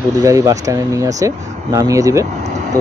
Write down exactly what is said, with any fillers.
বুধুজারি বাস স্ট্যান্ডে নিয়ে আসে নামিয়ে দিবে। তো